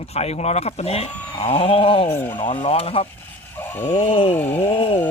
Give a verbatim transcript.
ไทยของเรานะครับตอนนี้อ๋อนอนร้อนแล้วครับโอ้โห